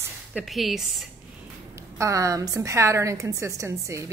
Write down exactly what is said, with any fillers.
the piece um, some pattern and consistency.